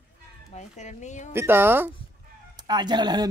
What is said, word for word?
Va a ser el mío. ¿Pita? Ah, ya lo